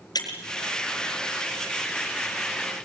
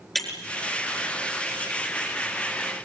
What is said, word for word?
(no speech)